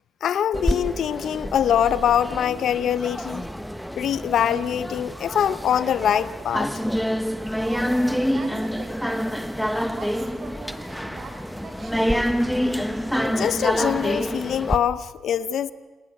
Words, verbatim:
I have been thinking a lot about my career lately, re-evaluating if I'm on the right path. Passengers Mayandi and San Galati, Mayandi and San Just a general Galati. feeling of is this